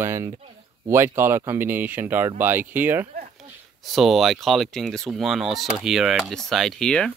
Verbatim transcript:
and white color combination dirt bike here. So I collecting this one also here at this side here.